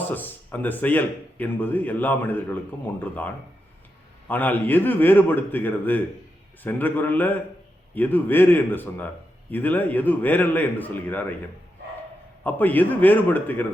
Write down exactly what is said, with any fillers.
Process, அந்த செயல் என்பது எல்லா மனிதர்களுக்கும் ஒன்றுதான். ஆனால் எது வேறுபடுத்துகிறது? சென்ற குறளில் எது வேறு என்று சொன்னார், இதில் எது வேறல்ல என்று சொல்கிறார் ஐயன். அப்போ எது வேறுபடுத்துகிறது?